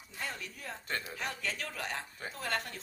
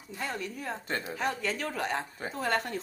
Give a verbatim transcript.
你还有邻居啊，对对，还有研究者呀，都会来和你